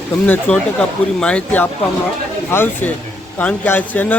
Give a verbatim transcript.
તમને સો ટકા પૂરી માહિતી આપવામાં આવશે, કારણ કે આ ચેનલ